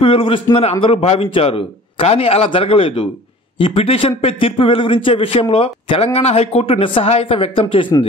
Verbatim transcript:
తీర్పు వెలువరిస్తుందని అందరూ భావించారు. కానీ అలా జరగలేదు. ఈ పిటిషన్పై తీర్పు వెలువరించే విషయంలో తెలంగాణ హైకోర్టు నిస్సహాయత వ్యక్తం చేసింది.